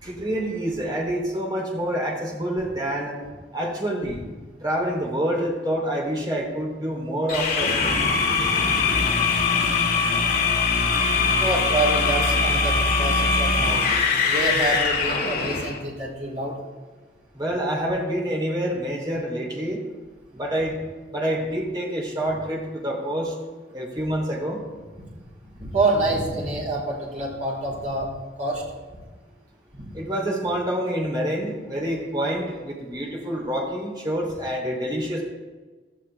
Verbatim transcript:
It really is, and it's so much more accessible than actually traveling the world. Thought I wish I could do more often. Oh, travel, that's another facet of mine. Where have you been recently that you loved? Well, I haven't been anywhere major lately, but I but I did take a short trip to the coast a few months ago. Oh, nice. Any a particular part of the coast? It was a small town in Maine, very quaint with beautiful rocky shores and delicious.